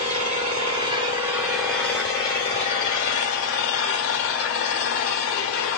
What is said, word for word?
(no speech)